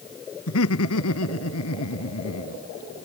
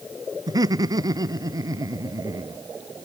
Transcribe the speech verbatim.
(no speech)